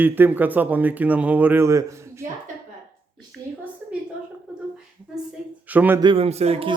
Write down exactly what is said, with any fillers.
І тим кацапам, які нам говорили... Я тепер ще його собі теж буду носити. Що ми дивимося, які...